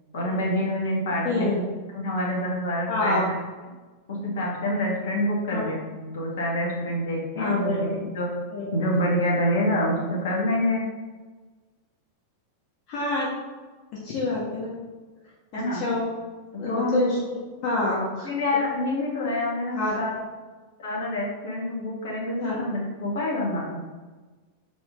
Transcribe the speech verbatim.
और हमें दिन में पार्टी है, हम्म। तो हमारे दस बारह फ्रेंड हाँ। है, उस हिसाब से हम रेस्टोरेंट बुक कर हाँ। लेंगे, दो चार रेस्टोरेंट देख के हाँ उसी बिल्कुल। जो बिल्कुल जो ठीक बढ़िया है। लगेगा उस पे कर लेंगे। हाँ, अच्छी बात है ना। है ना? अच्छा। तो हम मतलब उस हाँ। फिर यार ये भी तो है, अगर हम हाँ। सारा सारा रेस्टोरेंट में बुक करेंगे तो हाँ। सारा बजट हो पाएगा हमारा?